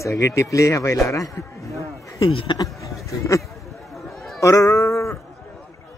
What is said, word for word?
सगळी टिपली ह्या बैलावर.